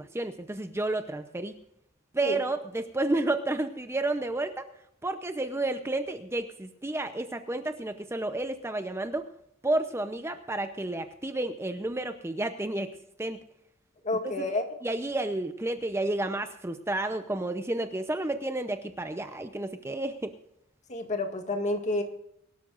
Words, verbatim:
Entonces yo lo transferí, pero sí. después me lo transfirieron de vuelta porque según el cliente ya existía esa cuenta, sino que solo él estaba llamando por su amiga para que le activen el número que ya tenía existente. Okay. Entonces, y allí el cliente ya llega más frustrado, como diciendo que solo me tienen de aquí para allá y que no sé qué. Sí, pero pues también que